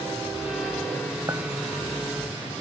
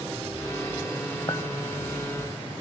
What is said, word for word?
(no speech)